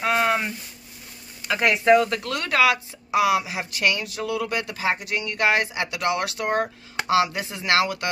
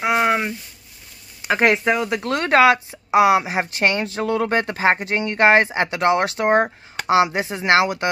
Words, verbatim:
Um, okay, so the glue dots um, have changed a little bit. The packaging, you guys, at the dollar store. Um, this is now with the